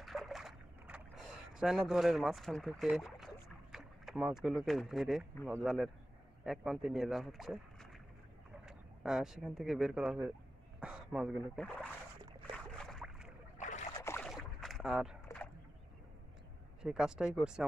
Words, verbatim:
China দুয়ারের মাঝখান থেকে মাছগুলোকে ঝেড়ে জালের এক প্রান্তে নিয়ে যাওয়া হচ্ছে, সেখান থেকে বের করা হবে মাছগুলোকে। আর সেই কাজটাই করছে